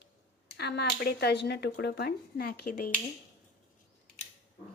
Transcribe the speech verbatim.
આમાં આપણે તજનો ટુકડો પણ નાખી દઈએ.